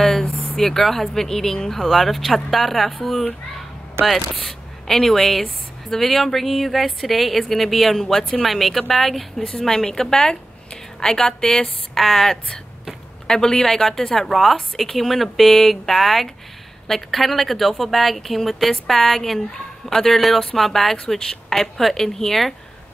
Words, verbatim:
because your girl has been eating a lot of chatarra food. But anyways, the video I'm bringing you guys today is gonna be on what's in my makeup bag. This is my makeup bag. I got this at, I believe I got this at Ross. It came in a big bag, like kind of like a duffel bag. It came with this bag and other little small bags, which I put in here.